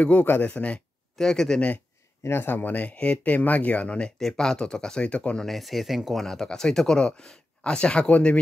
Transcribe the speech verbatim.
豪華ですね。というわけでね、皆さんもね、閉店間際のね、デパートとかそういうところのね、生鮮コーナーとかそういうところ足運んでみて